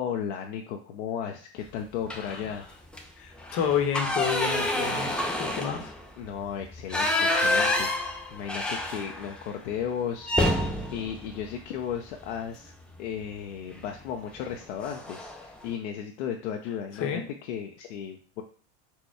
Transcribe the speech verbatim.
Hola Nico, ¿cómo vas? ¿Qué tal todo por allá? Todo bien, todo bien. ¿Y qué más? No, excelente, excelente. Imagínate que me acordé de vos y, y yo sé que vos has, eh, vas como a muchos restaurantes y necesito de tu ayuda. Sí. Imagínate que si